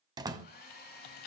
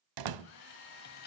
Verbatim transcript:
(no speech)